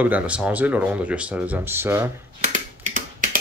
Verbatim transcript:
Bir dənə də sanzel var, onu da göstərəcəm sizə.